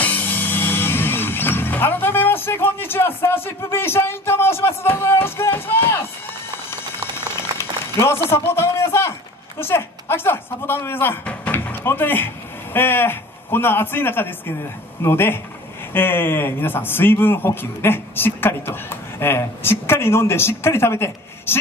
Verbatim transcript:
改めましてこんにちは、スターシップ B 社員と申します。どうぞよろしくお願いします。ローストサポーターの皆さん、そして秋田サポーターの皆さん、本当に、えー、こんな暑い中ですけれどで、えー、皆さん水分補給ね、しっかりと、えー、しっかり飲んでしっかり食べて